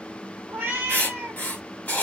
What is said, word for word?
(no speech)